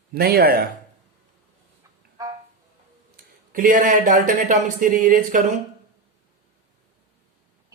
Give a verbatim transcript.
नहीं आया। क्लियर है? डाल्टन एटॉमिक थ्योरी इरेज करूं?